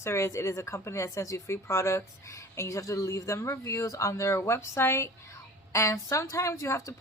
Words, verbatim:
is it is a company that sends you free products, and you have to leave them reviews on their website, and sometimes you have to